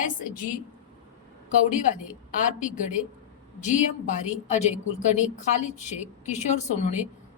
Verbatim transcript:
S G कवडीवाले, R P गडे, G M बारी, अजय कुलकर्णी, खालिद शेख, किशोर सोनोने,